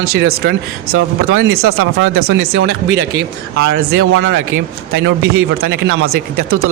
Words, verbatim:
restaurant so বর্তমানে নিচে আসলাম আপনারা দেখছেন নিচে অনেক ভিড় রাখি আর যে ওয়ানার রাখি তাই নোট বিহেভিয়ার তাই নাকি নামাজে দেখতেও